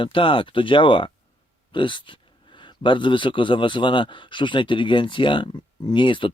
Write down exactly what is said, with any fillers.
Tak, to działa. To jest bardzo wysoko zaawansowana sztuczna inteligencja. Nie jest to